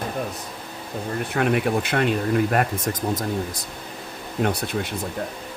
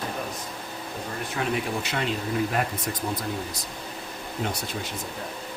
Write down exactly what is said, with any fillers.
It does. So we're just trying to make it look shiny. They're going to be back in six months anyways. You know, situations like that.